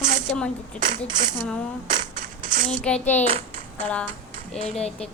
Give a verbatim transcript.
అయితే మంచి చుట్టూ తెచ్చేసాను. మీకైతే ఇక్కడ ఏడు అయితే